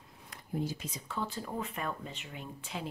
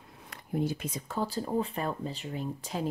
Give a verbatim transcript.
You'll need a piece of cotton or felt measuring ten